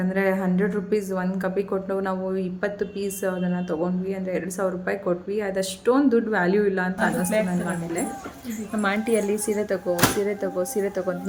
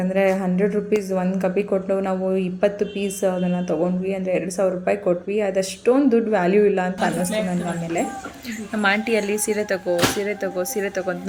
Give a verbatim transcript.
ಅಂದರೆ hundred rupees ಒಂದು ಕಪ್ಪಿಗೆ ಕೊಟ್ಟು ನಾವು ಇಪ್ಪತ್ತು ಪೀಸ್ ಅದನ್ನು ತೊಗೊಂಡ್ವಿ, ಅಂದರೆ ಎರಡು ಸಾವಿರ ರೂಪಾಯಿ ಕೊಟ್ವಿ. ಅದಷ್ಟೊಂದು ದುಡ್ಡು ವ್ಯಾಲ್ಯೂ ಇಲ್ಲ ಅಂತ ಅನ್ನಿಸ್ತು ನನಗೆ. ಆಮೇಲೆ ನಮ್ಮ ಆಂಟಿಯಲ್ಲಿ ಸೀರೆ ತಗೋ ಸೀರೆ ತಗೋ ಸೀರೆ ತಗೋ ಅಂತ